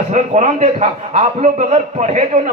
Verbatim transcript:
असल कुरान देखा, आप लोग अगर पढ़े जो